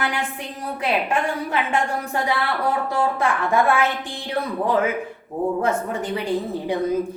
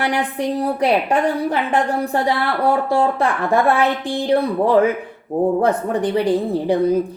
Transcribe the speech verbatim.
മനസ്സിങ്ങു കേട്ടതും കണ്ടതും സദാ ഓർത്തോർത്ത അതതായിത്തീരുമ്പോൾ പൂർവസ്മൃതി വെടിഞ്ഞിടും.